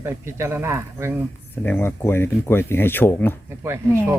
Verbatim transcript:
ไปพิจารณาเบิ่งแสดงว่ากล้วยนี่เป็นกล้วยที่ให้โชคเนาะเป็นกล้วยให้โชค